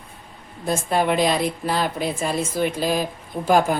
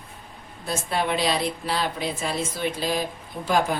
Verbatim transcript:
દસ્તા વડે આ રીતના આપણે ચાલીશું એટલે ઊભા ભાંગ